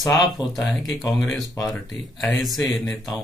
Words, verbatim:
साफ होता है कि कांग्रेस पार्टी ऐसे नेताओं